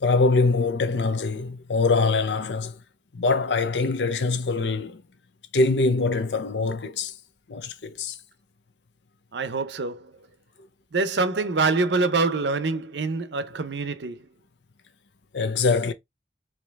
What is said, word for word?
Probably more technology, more online options, but I think traditional school will still be important for more kids, most kids. I hope so. There's something valuable about learning in a community. Exactly.